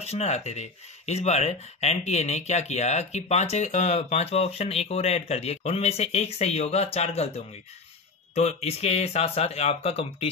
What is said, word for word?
Option आते थे। इस बार एनटीए ने क्या किया कि पांच पांचवा ऑप्शन एक और ऐड कर दिया, उनमें से एक सही होगा, चार गलत होंगे। तो इसके साथ साथ आपका कंपटीशन